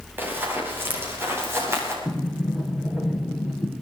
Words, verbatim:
(no speech)